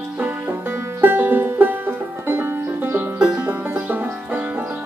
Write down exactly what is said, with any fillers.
(no speech)